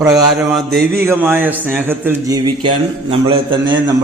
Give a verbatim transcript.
പ്രകാരം ആ ദൈവികമായ സ്നേഹത്തിൽ ജീവിക്കാൻ നമ്മളെ തന്നെ നമ്മൾ